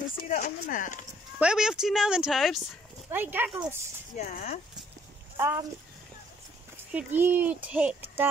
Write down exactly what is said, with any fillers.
Can you see that on the map? Where are we off to now then, Tobes? Lake Gaggles. Yeah. Um, should you take that?